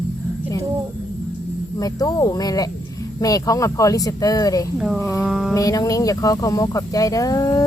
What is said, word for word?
ตู้แม่ตู้แม่แหละแม่ของพอลิสเตอร์เด้แม่น้องนิ้งอย่าขอขอมกขอบใจเด้อ